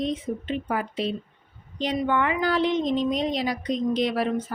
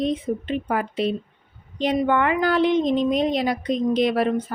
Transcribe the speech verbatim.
சுற்றி பார்த்தேன். என் வாழ்நாளில் இனிமேல் எனக்கு இங்கே வரும்